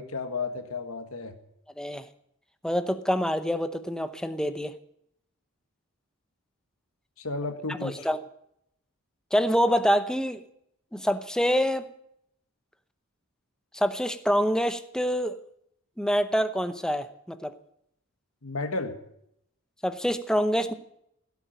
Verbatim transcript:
क्या बात है, क्या बात है। अरे वो तो तुक्का मार दिया, वो तो तूने ऑप्शन दे दिए। चल अब तू मैं पूछ। पूछता हूँ। चल वो बता कि सबसे सबसे स्ट्रॉन्गेस्ट मैटर कौन सा है, मतलब मेटल। सबसे स्ट्रॉन्गेस्ट